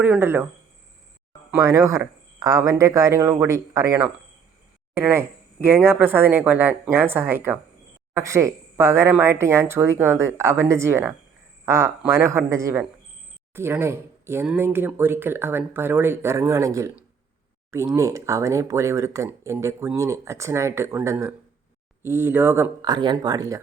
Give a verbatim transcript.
കൂടിയുണ്ടല്ലോ. മനോഹർ, അവൻ്റെ കാര്യങ്ങളും കൂടി അറിയണം. കിരണേ, ഗംഗാപ്രസാദിനെ കൊല്ലാൻ ഞാൻ സഹായിക്കാം. പക്ഷേ പകരമായിട്ട് ഞാൻ ചോദിക്കുന്നത് അവൻ്റെ ജീവനാണ്, ആ മനോഹറിൻ്റെ ജീവൻ. കിരണേ, എന്നെങ്കിലും ഒരിക്കൽ അവൻ പരോളിൽ ഇറങ്ങുകയാണെങ്കിൽ പിന്നെ അവനെപ്പോലെ ഒരുത്തൻ എൻ്റെ കുഞ്ഞിന് അച്ഛനായിട്ട് ഉണ്ടെന്ന് ഈ ലോകം അറിയാൻ പാടില്ല.